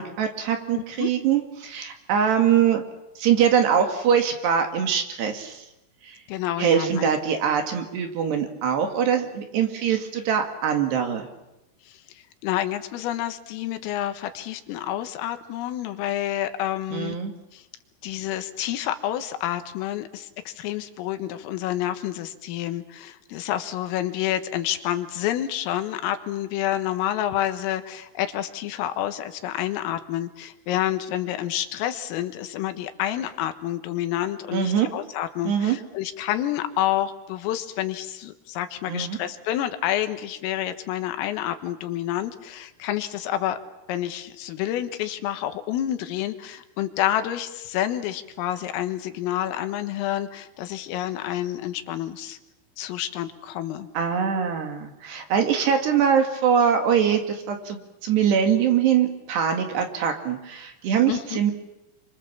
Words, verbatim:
Panikattacken kriegen, ähm, sind ja dann auch furchtbar im Stress. Genau, ja, Helfen da mein die Atemübungen auch oder empfiehlst du da andere? Nein, ganz besonders die mit der vertieften Ausatmung, ne, weil, ähm, Mhm. dieses tiefe Ausatmen ist extremst beruhigend auf unser Nervensystem. Das ist auch so, wenn wir jetzt entspannt sind schon, atmen wir normalerweise etwas tiefer aus, als wir einatmen. Während wenn wir im Stress sind, ist immer die Einatmung dominant und nicht die Mhm. Ausatmung. Mhm. Und ich kann auch bewusst, wenn ich, s sage ich mal, Mhm. gestresst bin und eigentlich wäre jetzt meine Einatmung dominant, kann ich das aber, wenn ich es willentlich mache, auch umdrehen und dadurch sende ich quasi ein Signal an mein Hirn, dass ich eher in einen Entspannungszustand komme. Ah, weil ich hatte mal vor, oh je, das war zu zu Millennium hin, Panikattacken. Die haben mich Mhm. ziem